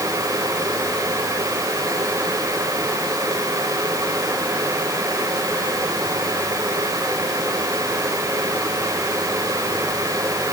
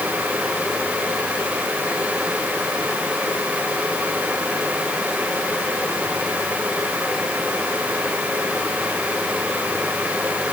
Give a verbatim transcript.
(no speech)